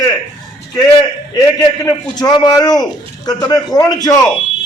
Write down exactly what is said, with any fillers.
કે એક એકને પૂછવામાં આવ્યું કે તમે કોણ છો,